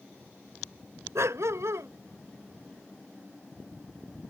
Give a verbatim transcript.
(no speech)